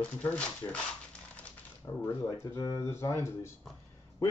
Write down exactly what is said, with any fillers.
some turns this year. I really like the, the designs of these.